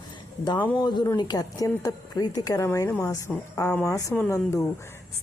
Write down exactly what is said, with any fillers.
దామోదరునికి అత్యంత ప్రీతికరమైన మాసం. ఆ మాసమునందు